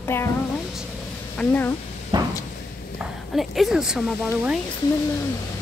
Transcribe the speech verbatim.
parents. I know. And it isn't summer, by the way. It's the middle of